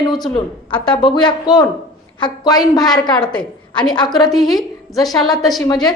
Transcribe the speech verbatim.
उचलून आता बघूया कोण हा कॉइन बाहेर काढते आणि आकृती ही जशाला तशी म्हणजे